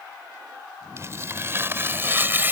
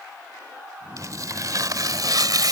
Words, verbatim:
(no speech)